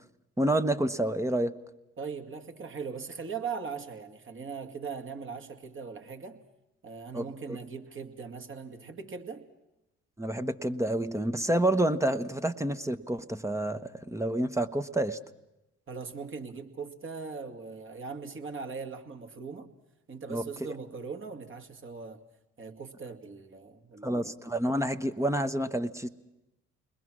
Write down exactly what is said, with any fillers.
ونقعد ناكل سوا، ايه رأيك؟ طيب، لا فكرة حلوة، بس خليها بقى على العشاء، يعني خلينا كده نعمل عشاء كده ولا حاجة. آه، أنا ممكن اوكي. أجيب كبدة مثلا، بتحب الكبدة؟ انا بحب الكبدة قوي، تمام، بس هي برضو انت انت فتحت نفسي الكفتة، فلو ينفع كفتة قشطة. خلاص ممكن نجيب كفتة. ويا عم سيب أنا عليا اللحمة المفرومة، أنت بس اوكي. تسلق مكرونة ونتعشى سوا. آه، كفتة بال- خلاص بالمكرونة. اتفقنا، وانا هجي وانا هعزمك على تشيز